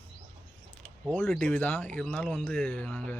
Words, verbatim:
old TV தான், இருந்தாலும் வந்து நாங்கள்